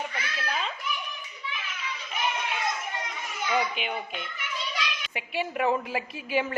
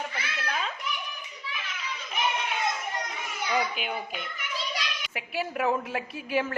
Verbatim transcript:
படிக்கலாம். Okay okay second round lucky கேம்ல